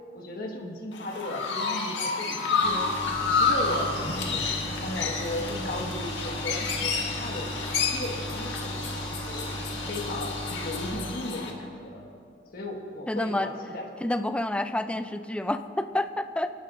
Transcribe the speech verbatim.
我觉得这种进化对我来说意义在这里，就是因为我从他们来说更高度的一个非常太有太有非常有意义的一个，所以我真的吗？真的不会用来刷电视剧吗？